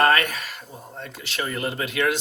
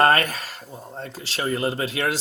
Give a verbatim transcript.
I, well, I can show you a little bit here.